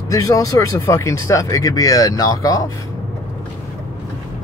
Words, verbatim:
There's all sorts of fucking stuff. It could be a knockoff.